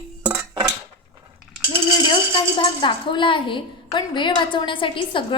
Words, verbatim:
मी व्हिडिओत काही भाग दाखवला आहे, पण वेळ वाचवण्यासाठी सगळं